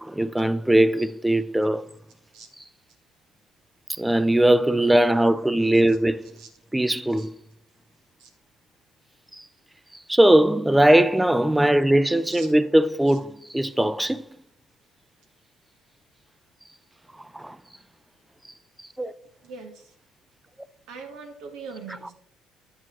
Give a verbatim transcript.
You can't break with it, uh, and you have to learn how to live with peaceful. So right now, my relationship with the food is toxic. Yes, I want to be honest.